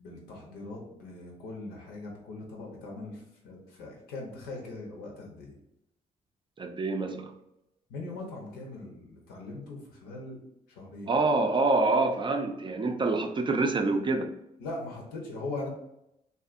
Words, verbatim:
بالتحضيرات بكل حاجة، بكل طبق بيتعمل في, في كام، تخيل كده وقت قد ايه؟ قد ايه مثلا؟ منيو مطعم كامل اتعلمته في خلال شهرين. اه اه اه فهمت، يعني انت اللي حطيت الريسبي وكده. لا ما حطيتش، هو انا